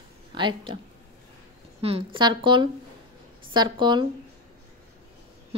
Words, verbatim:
আরেকটা হুম circle circle